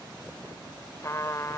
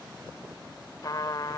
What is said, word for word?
(no speech)